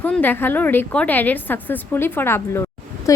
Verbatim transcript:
এখন দেখালো record added successfully for upload. তো